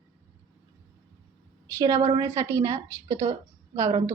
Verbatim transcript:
शिरा बनवण्यासाठी ना शक्यतो गावरान तूप